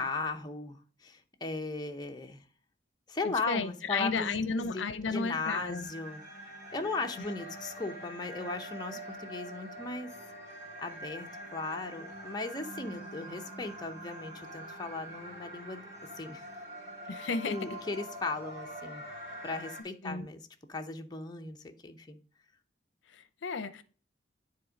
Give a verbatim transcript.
carro, eh, sei É lá, diferente, umas ainda palavras ainda não esquisi ainda não entraram. ginásio. Eu não acho bonito, desculpa, mas eu acho o nosso português muito mais aberto, claro, mas assim, eu eu respeito, obviamente, eu tento falar no na língua assim, que que eles falam, assim, pra respeitar Sim. mesmo, tipo casa de banho, não sei o quê, enfim. É.